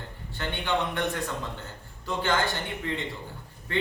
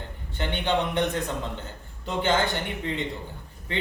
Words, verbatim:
शनि का मंगल से संबंध है, तो क्या है, शनि पीड़ित हो गया।